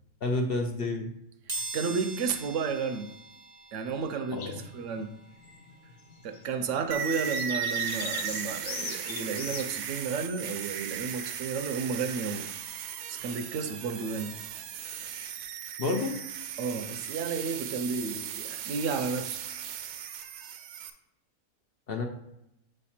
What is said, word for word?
Happy birthday. كانوا بيتكسفوا بقى يغنوا، يعني هما كانوا اه. بيتكسفوا يغنوا. ك- كان ساعات ابويا لما لما لما يلاقينا مكسوفين نغني او يلاقيهم مكسوفين يغنوا يقوم مغني هو، بس كان بيتكسف برضه يغني. برضه. اه بس يعني ايه كان بي- بيجي على نفسه. انا